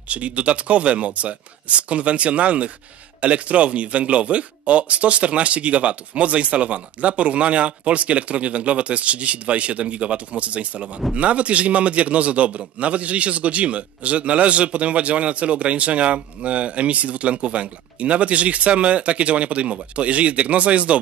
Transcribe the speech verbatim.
czyli dodatkowe moce z konwencjonalnych elektrowni węglowych o sto czternaście gigawatów, moc zainstalowana. Dla porównania polskie elektrownie węglowe to jest trzydzieści dwa i siedem gigawatów mocy zainstalowanej. Nawet jeżeli mamy diagnozę dobrą, nawet jeżeli się zgodzimy, że należy podejmować działania na celu ograniczenia emisji dwutlenku węgla i nawet jeżeli chcemy takie działania podejmować, to jeżeli diagnoza jest dobra,